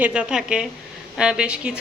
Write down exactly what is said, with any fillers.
ভেজা থাকে বেশ কিছু